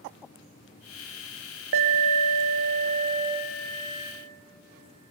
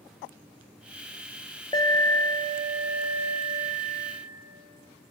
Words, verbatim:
(no speech)